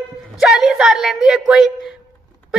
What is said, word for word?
चालीस हजार लेंदी है कोई